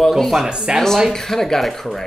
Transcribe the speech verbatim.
well, go find a satellite. Kind of got it correct.